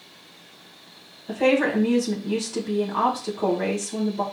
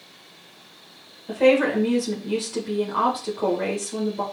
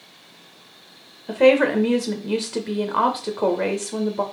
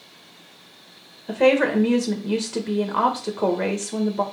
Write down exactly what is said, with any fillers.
A favorite amusement used to be an obstacle race when the